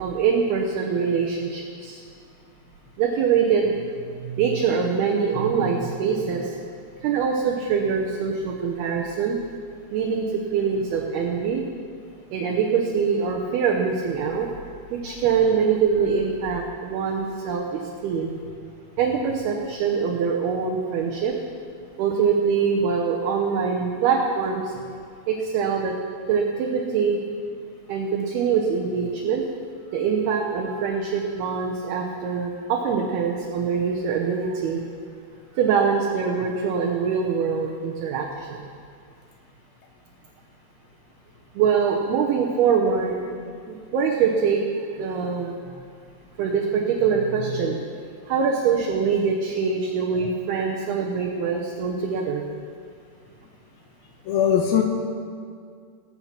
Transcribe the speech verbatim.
of in-person relationships. The curated nature of many online spaces can also trigger social comparison, leading to feelings of envy, inadequacy, or fear of missing out, which can negatively impact one's self esteem and the perception of their own friendship. Ultimately, while online platforms excel at connectivity and continuous engagement, the impact on friendship bonds after often depends on their user ability to balance their virtual and real world interaction. Well, moving forward, what is your take uh, for this particular question? How does social media change the way friends celebrate milestones together? Uh, so